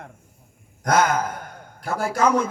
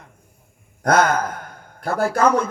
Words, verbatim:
হ্যাঁ খাতায় কাম